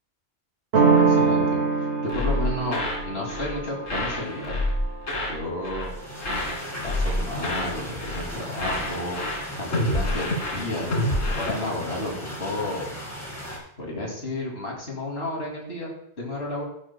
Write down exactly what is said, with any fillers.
Oh, excelente. Yo por lo menos no soy mucho de buscar mi celular. Yo paso más en el trabajo, también durante el día, hora laboral, lo ocupo, podría decir máximo una hora en el día de mi hora laboral.